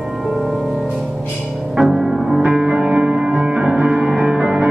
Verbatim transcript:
(no speech)